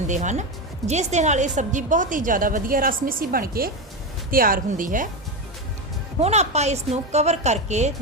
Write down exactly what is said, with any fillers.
ਹੁੰਦੇ ਹਨ, ਜਿਸ ਦੇ ਨਾਲ ਇਹ ਸਬਜ਼ੀ ਬਹੁਤ ਹੀ ਜ਼ਿਆਦਾ ਵਧੀਆ ਰਸਮਿਸੀ ਬਣ ਕੇ ਤਿਆਰ ਹੁੰਦੀ ਹੈ। ਹੁਣ ਆਪਾਂ ਇਸ ਨੂੰ ਕਵਰ ਕਰਕੇ